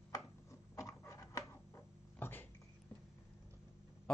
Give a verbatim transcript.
Okay.